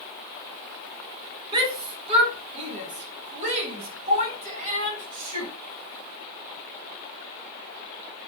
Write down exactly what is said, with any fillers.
Mister Penis, please point and shoot.